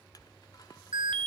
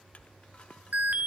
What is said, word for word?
(no speech)